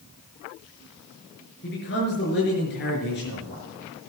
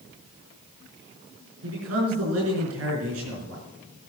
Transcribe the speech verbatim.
He becomes the living interrogation of life.